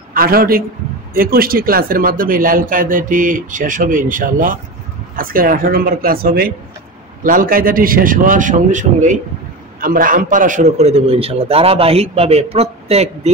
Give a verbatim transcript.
আঠারোটি একুশটি ক্লাসের মাধ্যমে লাল কায়দাটি শেষ হবে ইনশাআল্লাহ। আজকের আঠারো নম্বর ক্লাস হবে। লাল কায়দাটি শেষ হওয়ার সঙ্গে সঙ্গেই আমরা আমপারা শুরু করে দেবো ইনশাআল্লাহ। ধারাবাহিকভাবে প্রত্যেক দিন